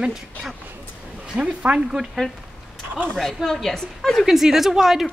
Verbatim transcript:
Can we find good help? All right, well, yes. As you can see, there's a wide